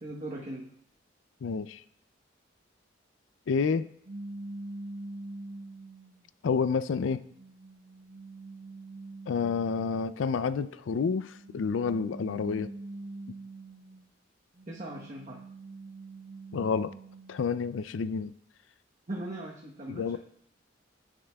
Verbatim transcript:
كده دورك انت. ماشي. ايه اول مثلا ايه آه كم عدد حروف اللغة العربية؟ تسعة وعشرين حرف. غلط. ثمانية وعشرين. ثمانية وعشرين. طب ده إجابة.